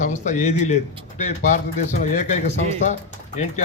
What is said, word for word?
సంస్థ ఏదీ లేదు. అంటే భారతదేశంలో ఏకైక సంస్థ ఎన్టీ